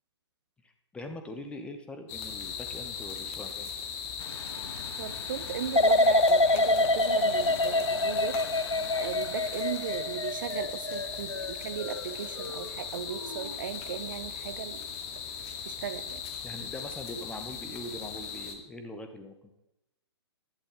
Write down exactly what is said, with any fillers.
بيان ما تقولي لي إيه الفرق بين الback end والfront end؟ هو الfront end الواجهة أو الحاجة اللي بتظهر لل للuser الback end اللي بيشغّل أصلًا الكود، بيخلّي الapplication أو الح أو الwebsite أيًا كان يعني الحاجة ال تشتغل يعني. يعني ده مثلًا بيبقى معمول بإيه وده معمول بإيه؟ إيه اللغات اللي ممكن